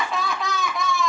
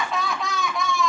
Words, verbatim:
(no speech)